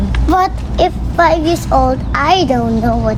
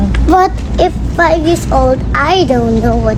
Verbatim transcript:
What if five years old? I don't know what